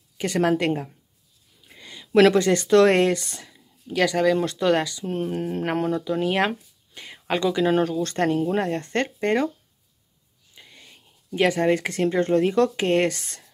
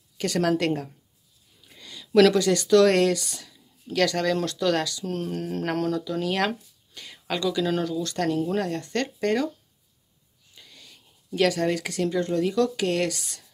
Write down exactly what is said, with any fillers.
que se mantenga. Bueno, pues esto es, ya sabemos todas, una monotonía, algo que no nos gusta a ninguna de hacer, pero ya sabéis que siempre os lo digo, que es